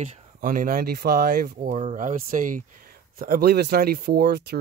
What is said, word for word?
on a ninety-five, or I would say, I believe it's ninety-four through